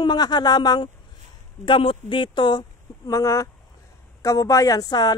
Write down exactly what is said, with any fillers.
Mga halamang gamot dito mga kababayan sa